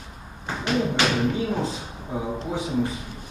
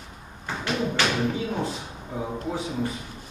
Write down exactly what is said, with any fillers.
Ну, это минус, косинус